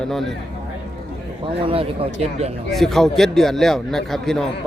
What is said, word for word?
นอนนี่ความว่าจะเข้าเจ็ดเดือนแล้วสิเข้าเจ็ดเดือนแล้วนะครับพี่น้อง